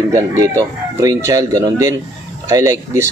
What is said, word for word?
Dito, brainchild, ganun din. I like this